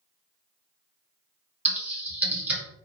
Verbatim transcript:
(no speech)